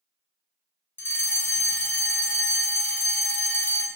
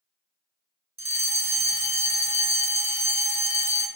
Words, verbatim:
(no speech)